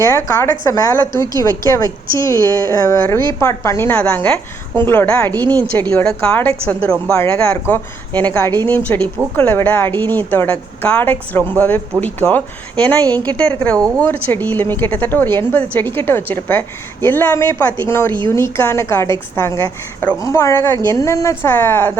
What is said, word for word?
காடக்ஸை மேலே தூக்கி வைக்க வச்சு ரீபாட் பண்ணினாதாங்க உங்களோட அடீனியம் செடியோட காடக்ஸ் வந்து ரொம்ப அழகாக இருக்கும். எனக்கு அடீனியம் செடி பூக்களை விட அடீனியத்தோட காடக்ஸ் ரொம்பவே பிடிக்கும். ஏன்னா என்கிட்ட இருக்கிற ஒவ்வொரு செடியிலுமே கிட்டத்தட்ட ஒரு எண்பது செடிக்கிட்ட வச்சுருப்பேன். எல்லாமே பார்த்திங்கன்னா ஒரு யூனிக்கான காடக்ஸ் தாங்க. ரொம்ப அழகாக என்னென்ன ச